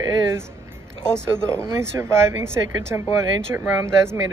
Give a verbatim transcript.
is also the only surviving sacred temple in ancient Rome that is made